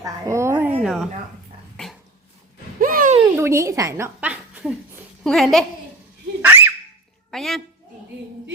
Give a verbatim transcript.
โอ้ยเนาะดูนี้ใส่เนาะป่ะเห็นดิไปยัง